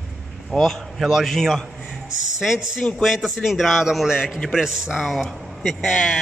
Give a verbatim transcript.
Ó, reloginho, ó. cento e cinquenta cilindrada, moleque, de pressão, ó.